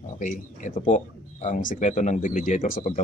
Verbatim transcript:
Okay, ito po ang sikreto ng degligator sa paggawa